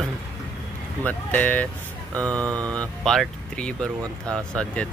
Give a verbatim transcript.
ಮತ್ತು part three ಬರುವಂತಹ ಸಾಧ್ಯತೆ